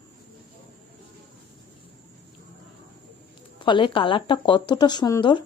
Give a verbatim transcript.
ফলের কালারটা কতটা সুন্দর।